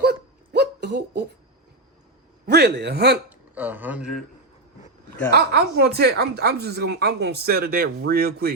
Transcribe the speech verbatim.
What? What? Who? who? Really? A hundred? A hundred. I, I'm gonna tell. I'm. I'm just. Gonna, I'm gonna settle that real quick.